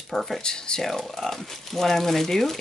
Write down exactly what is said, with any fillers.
perfect. So um, what I'm going to do